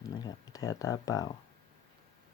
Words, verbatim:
นะครับแท้ตาเปล่า